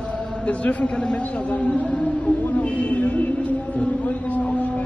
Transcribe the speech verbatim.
Es dürfen keine Menschen sagen, Corona und so, ja. Die wollen nicht aufschreiben.